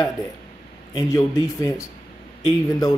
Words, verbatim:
that in your defense, even though